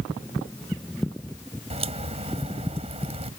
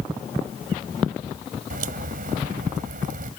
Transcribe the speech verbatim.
(no speech)